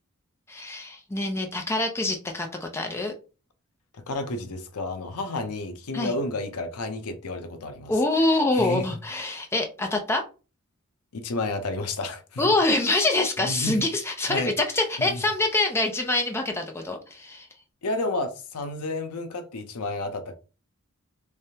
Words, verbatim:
ねえねえ、宝くじって買ったことある？宝くじですか。あの、母に君は運はい。がいいから買いに行けって言われたことあります。おー。え、当たった？いちまん円当たりました。うおー、え、マジですか？すげえ、それはい。めちゃくちゃ、え、さんびゃくえんがいちまん円に化けたってこと？いや、でもまあ、さんぜんえんぶん買っていちまん円当たった